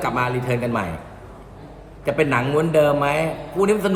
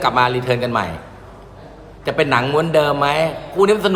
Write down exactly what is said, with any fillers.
กลับมารีเทิร์นกันใหม่จะเป็นหนังม้วนเดิมไหมคู่นี้มันสนุก